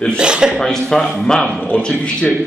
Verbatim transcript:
Proszę Państwa, mam oczywiście